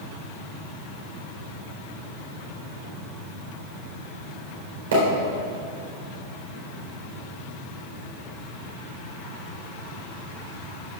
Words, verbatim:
(no speech)